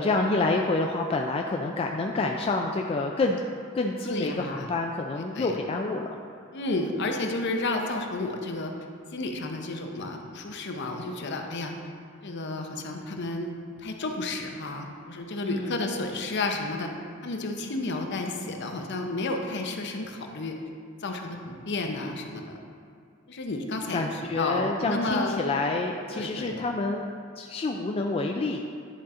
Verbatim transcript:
这样一来一回的话，本来可能赶能赶上这个更更近的一个航班，可能又给耽误了。嗯，而且就是让造成我这个心理上的这种嘛不舒适嘛，我就觉得，哎呀，这个好像他们不太重视哈，就是这个旅客的嗯。损失啊什么的，他们就轻描淡写的，好像没有太设身考虑造成的不便呐什么的。就是你刚才也感提到，觉这样听起那么来，其实是对对。他们是无能为力。